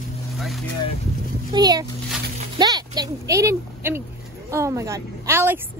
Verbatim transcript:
Right here. Here. Matt, Aiden, I mean, oh my God. Alex.